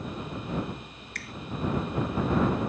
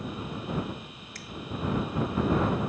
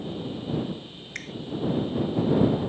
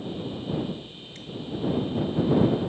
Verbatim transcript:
(no speech)